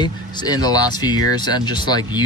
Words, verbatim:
in the last few years and just like